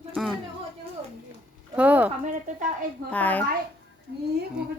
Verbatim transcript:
อืมเฮ้อตาย